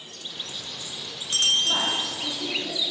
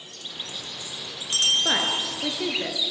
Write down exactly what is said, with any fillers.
But this is it.